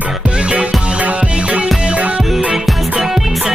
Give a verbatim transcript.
(no speech)